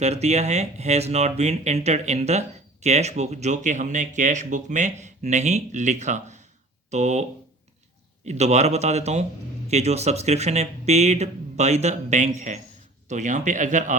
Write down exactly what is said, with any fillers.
कर दिया है, has not been entered in the cash book, जो कि हमने कैश बुक में नहीं लिखा। तो दोबारा बता देता हूँ कि जो सब्सक्रिप्शन है पेड बाय द बैंक है, तो यहाँ पे अगर